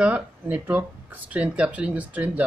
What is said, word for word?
network strength, capturing strength